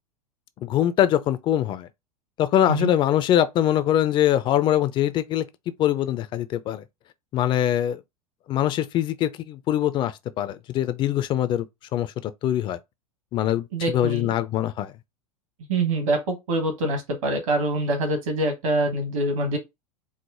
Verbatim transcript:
ঘুমটা যখন কম হয়, তখন হু, হু। আসলে মানুষের আপনার মনে করেন যে হরমোন এবং জেনেটিক্যালি কি, কি পরিবর্তন দেখা দিতে পারে? মানে মানুষের ফিজিকের কি, কি পরিবর্তন আসতে পারে? যদি এটা দীর্ঘ সময় ধরে সমস্যাটা তৈরি হয়। মানে ঠিকভাবে দেখুন যদি না ঘুমানো হয়। হুম, হুম, ব্যাপক পরিবর্তন আসতে পারে। কারণ দেখা যাচ্ছে যে একটা নির্দি মানে